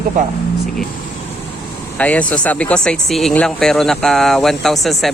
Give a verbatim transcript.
Ko pa. Sige. Ayan, so sabi ko sightseeing lang pero naka one thousand seven